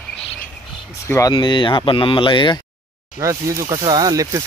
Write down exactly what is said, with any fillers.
इसके बाद में यहाँ पर नंबर लगेगा। बस ये जो कचरा है ना लिफ्ट